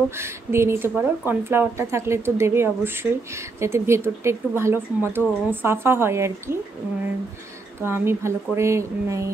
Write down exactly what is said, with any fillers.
দিয়ে নিতে পারো। কর্নফ্লাওয়ারটা থাকলে তো দেবে অবশ্যই, যাতে ভেতরটা একটু ভালো মতো ফাফা হয় আর কি। তো আমি ভালো করে